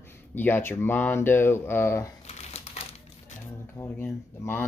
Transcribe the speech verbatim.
You got your Mondo, uh, what the hell is it called again? The Mondo.